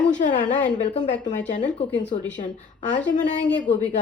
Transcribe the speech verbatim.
Usha Rana and welcome back to my channel cooking solution. आज हम बनाएंगे गोभी